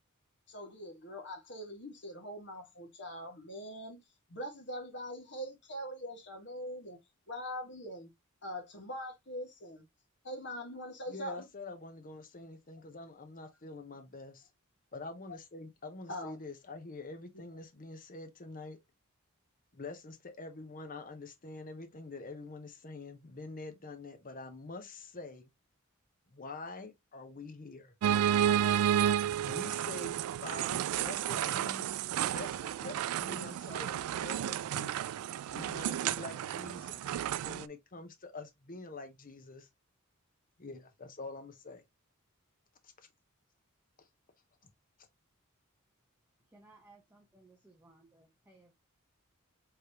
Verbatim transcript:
So yeah, girl, I Taylor, you said a whole mouthful, child. Man, blesses everybody. Hey, Kelly and Charmaine and Robbie and uh, Tamarcus and hey, Mom, you want to say yeah, something? Yeah, I said I wasn't going to say anything because I'm I'm not feeling my best. But I want to say I want to oh. say this. I hear everything that's being said tonight. Blessings to everyone. I understand everything that everyone is saying. Been there, done that. But I must say, why are we here? We say, when it comes to us being like Jesus, yeah, that's all I'm going to say. Can I add something? This is Rhonda. Hey,